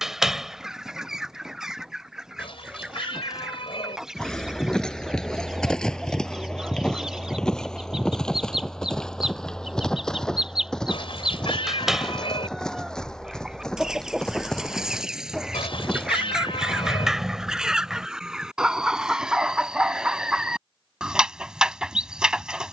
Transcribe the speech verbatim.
(no speech)